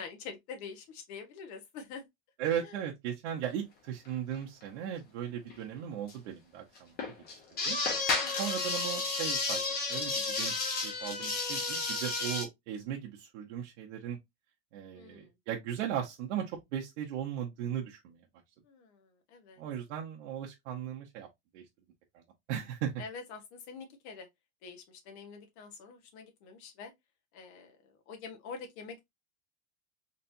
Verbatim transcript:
içerik de değişmiş diyebiliriz. Evet, evet. Geçen ya, ilk taşındığım sene böyle bir dönemim oldu benim de akşamları geçirdiğim. Sonradan ama şey fark ettim. Dedim ki bu benim hiç keyif aldığım bir şey değil. Bir de o ezme gibi sürdüğüm şeylerin, eee, Hımm. ya, güzel aslında ama çok besleyici olmadığını düşünmeye başladım. Hımm, O evet. yüzden o alışkanlığımı şey yaptım, değiştirdim tekrardan. Evet, aslında senin iki kere değişmiş. Deneyimledikten sonra hoşuna gitmemiş ve, eee, o yem oradaki yemek